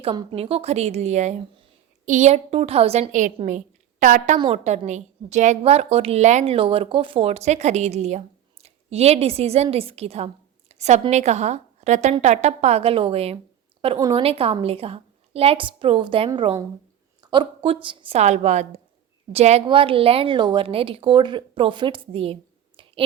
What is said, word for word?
Company को खरीद लिया है। ईयर टू थाउजेंड एट में टाटा मोटर ने जैगवार और लैंड रोवर को फोर्ड से खरीद लिया। ये डिसीज़न रिस्की था। सबने कहा रतन टाटा पागल हो गए, पर उन्होंने कामली कहा लेट्स प्रूव देम रॉन्ग। और कुछ साल बाद जैगवार लैंड रोवर ने रिकॉर्ड प्रॉफिट्स दिए।